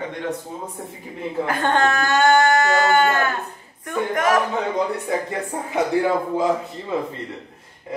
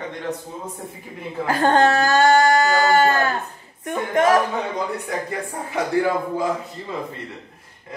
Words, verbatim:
Cadeira sua, você fica brincando. Ah! Surtou! Mas agora esse aqui, essa cadeira voar aqui, minha filha.